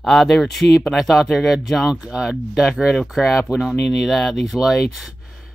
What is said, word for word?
Uh, they were cheap, and I thought they were good junk, uh, decorative crap. We don't need any of that. These lights,